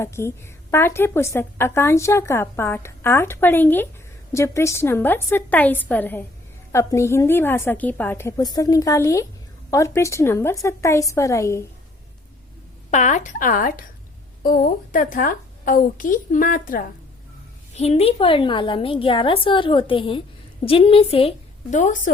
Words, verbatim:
की पाठ्य पुस्तक आकांक्षा का पाठ आठ पढ़ेंगे जो पृष्ठ नंबर सत्ताईस पर है। अपनी हिंदी भाषा की पाठ्य पुस्तक निकालिए और पृष्ठ नंबर सत्ताईस पर आइए। पाठ आठ ओ तथा औ की मात्रा। हिंदी वर्णमाला में ग्यारह स्वर होते हैं जिनमें से दो स्वर